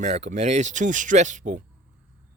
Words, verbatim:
America, man. It's too stressful.